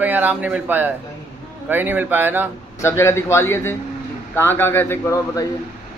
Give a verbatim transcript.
कहीं आराम नहीं मिल पाया है, कहीं नहीं मिल पाया ना, सब जगह दिखवा लिए थे। कहाँ कहाँ गए थे बराबर बताइए।